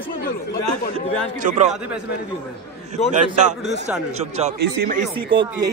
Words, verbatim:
चुप रहो, चुपचाप। इसी में इसी को यही